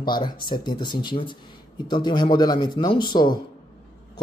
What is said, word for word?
para setenta centímetros. Então tem um remodelamento não só